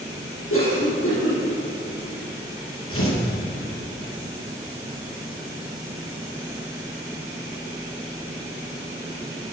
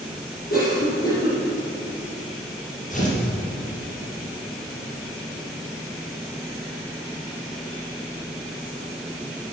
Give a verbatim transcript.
(no speech)